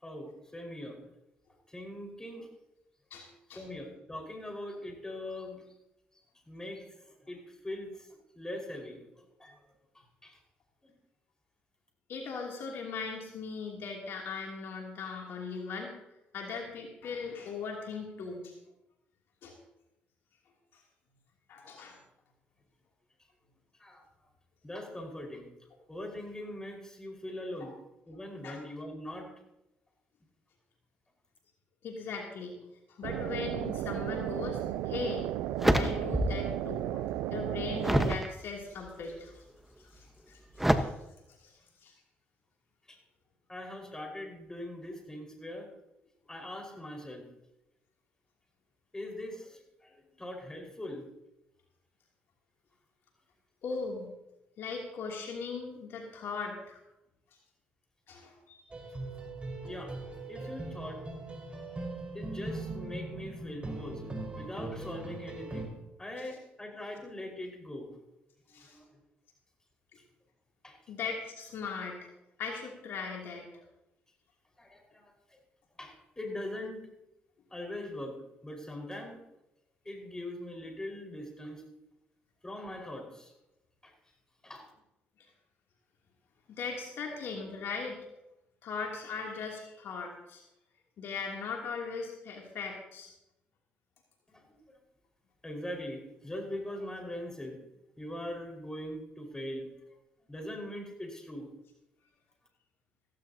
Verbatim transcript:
Oh, same here. Thinking, same here. Talking about it uh, makes it feels less heavy. It also reminds me that I am not the only one. Other people overthink too. That's comforting. Overthinking makes you feel alone, even when you are not. Exactly. But when someone goes, hey, I do that too, your brain relaxes a bit. I have started doing these things where I ask myself, is this thought helpful? Oh, like questioning the thought. Yeah, if you thought it just make me feel forced without solving anything, I, I try to let it go. That's smart. I should try that. It doesn't always work, but sometimes it gives me little distance from my thoughts. That's the thing, right? Thoughts are just thoughts. They are not always fa- facts. Exactly. Just because my brain says you are going to fail doesn't mean it's true.